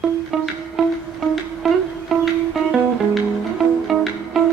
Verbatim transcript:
(no speech)